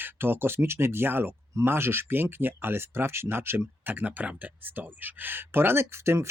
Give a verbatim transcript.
To kosmiczny dialog. Marzysz pięknie, ale sprawdź, na czym tak naprawdę stoisz. Poranek w tym